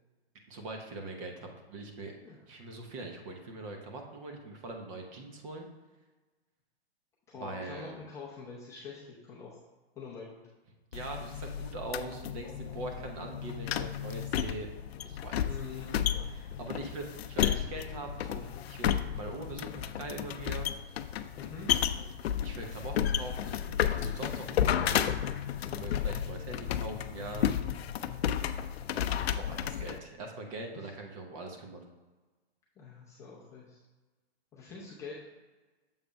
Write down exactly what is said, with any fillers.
Sobald ich wieder mehr Geld habe, will ich mir, ich will mir so viel eigentlich holen. Ich will mir neue Klamotten holen, ich will mir vor allem neue Jeans holen. Boah, weil... Klamotten kaufen, wenn es dir schlecht geht, kommt auch unnormal gut. Ja, du siehst halt gut aus, du denkst dir, boah, ich kann angeben, wenn ich ein neues sehe. Ich weiß es mhm. nicht. Aber ich will, ich will nicht Geld haben, ich will meine Oma besuchen, geil immer wieder. Mhm. Ich will Klamotten kaufen, was du sonst noch kaufen. Ich will vielleicht ein neues Handy kaufen, ja. Ich brauche alles Geld. Erstmal Geld und dann kann ich mich auch um alles kümmern. Ja, hast du auch recht. Aber findest du Geld